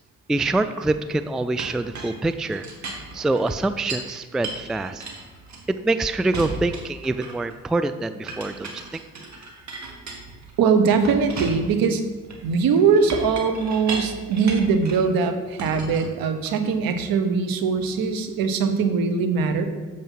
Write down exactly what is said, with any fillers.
A short clip can always show the full picture, so assumptions spread fast. It makes critical thinking even more important than before, don't you think? Well, definitely, because viewers almost need the build up habit of checking extra resources if something really matters.